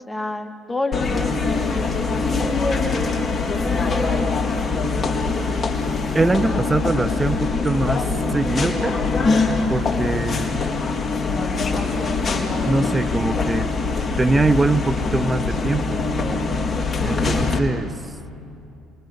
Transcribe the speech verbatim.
O sea, todo lo que el año pasado lo hacía un poquito más seguido porque no sé, como que tenía igual un poquito más de tiempo. Entonces